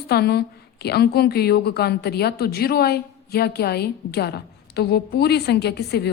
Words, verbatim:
स्थानों कि अंकों के योग का अंतर या तो जीरो आए या क्या आए ग्यारह, तो वो पूरी संख्या किससे